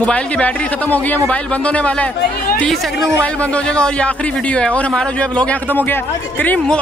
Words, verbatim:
Mobile की battery खत्म हो गई है, मोबाइल बंद होने वाला है, तीस सेकंड में मोबाइल बंद हो जाएगा और ये आखिरी वीडियो है और हमारा जो है व्लॉग यहाँ खत्म हो गया है। करीम